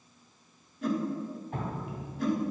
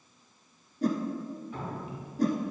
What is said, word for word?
(no speech)